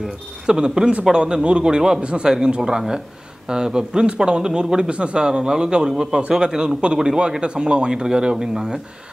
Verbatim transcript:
Sir இப்போ இந்த Prince படம் வந்து நூறு கோடி ரூபா பிஸ்னஸ் ஆயிருக்குன்னு சொல்கிறாங்க. இப்போ பிரின்ஸ் படம் வந்து நூறு கோடி பிஸ்னஸ் ஆகிற அளவுக்கு அவருக்கு இப்போ சிவகார்த்திகேயன் முப்பது கோடி ரூபா கிட்ட சம்பளம் வாங்கிட்டு இருக்காரு அப்படின்னாங்க.